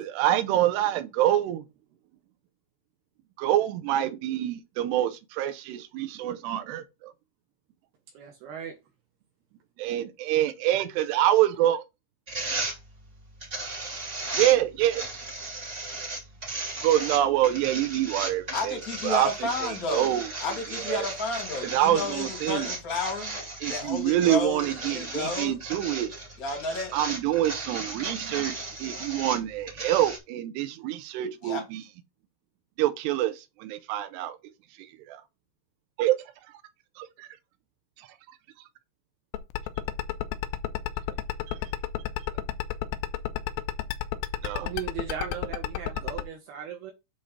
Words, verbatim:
I ain't gonna lie, gold gold might be the most precious resource on earth though. That's right. And and and because I would go, yeah, yeah. Go no, well, yeah, you need water. I can keep you out of fine though. I can keep you out of fine though. Because I was gonna say, if you really want to get deep into it, y'all know that? I'm doing some research. If you want to help, and this research will yeah. be, they'll kill us when they find out if we figure it out. No. I mean, did y'all know that we have gold inside of it?